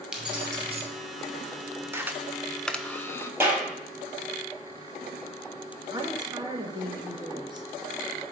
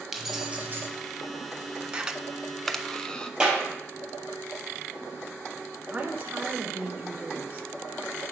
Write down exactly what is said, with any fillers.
I'm tired of these evenings.